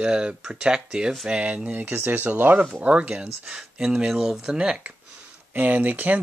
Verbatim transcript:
uh, protective, and because there's a lot of organs in the middle of the neck, and they can